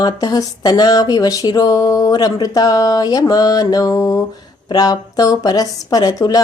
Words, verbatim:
मातः स्तनाविव शिरोरमृतायमानौ प्राप्तौ परस्परतुला